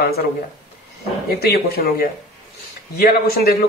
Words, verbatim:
Answer हो गया। एक तो ये क्वेश्चन हो गया। ये वाला क्वेश्चन देख लो,